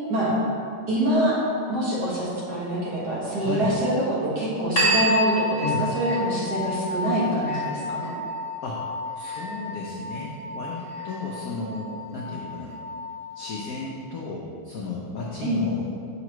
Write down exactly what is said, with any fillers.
まあ、今、もしお差し支えなければ、住んではい。らっしゃるとこって結構自然が多いとこですか？うん。それとも自然が少ない感じですか？あ、そうですね。割とその、なんていうのかな、自然とその街うん。の